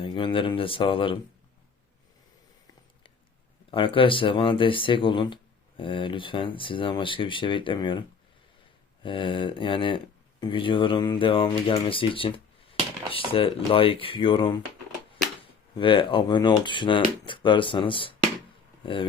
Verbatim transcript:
gönderimde sağlarım. Arkadaşlar bana destek olun. Ee, lütfen sizden başka bir şey beklemiyorum. Ee, yani videolarımın devamı gelmesi için işte like, yorum ve abone ol tuşuna tıklarsanız e,